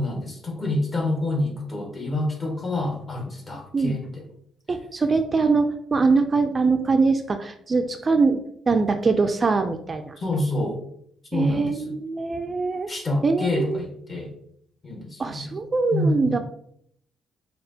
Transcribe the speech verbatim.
そうなんです。特に北の方に行くと、で、いわきとかはあるんです。だっうん。けって。え、それってあの、まあ、あんなか、あの感じですか？ず、掴んだんだけどさ、みたいな。そうそう。そうなんでえす。ー、したえっけとか言っー、て言うんですよあ、ね。そううん。なんだ。